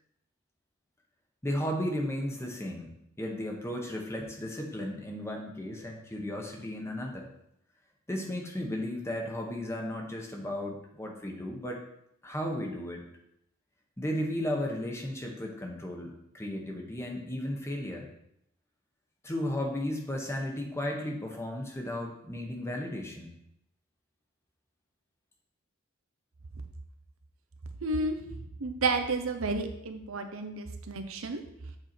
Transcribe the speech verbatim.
The hobby remains the same, yet the approach reflects discipline in one case and curiosity in another. This makes me believe that hobbies are not just about what we do, but how we do it. They reveal our relationship with control, creativity, and even failure. Through hobbies, personality quietly performs without needing validation. Hmm, that is a very important distinction.